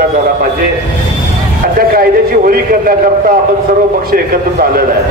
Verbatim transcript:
झाला पाहिजे आणि त्या कायद्याची होळी करण्याकरता आपण सर्व पक्ष एकत्र आलेला आहे.